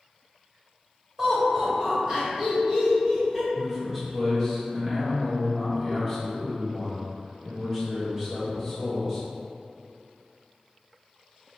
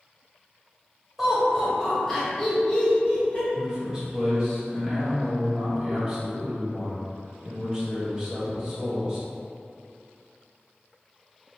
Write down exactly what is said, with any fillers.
Ruthless place, an animal will not be absolutely one, in which there are several souls.